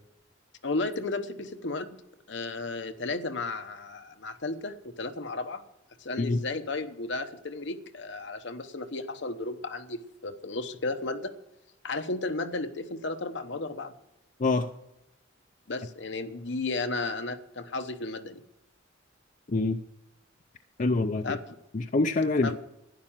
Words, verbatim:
والله الترم ده مسك لي ست مواد، آآ تلاتة مع مع تالتة وتلاتة مع رابعة. هتسألني إمم. إزاي طيب وده آخر ترم ليك؟ آآ علشان بس أنا في حصل drop عندي في في النُص كده في مادة، عارف أنت المادة اللي بتقفل تلات، أربع مواد ورا بعض؟ آه. بس، يعني دي أنا أنا كان حظي في المادة دي. إمم. حلو والله طب مش ح مش حاجة يعني. طب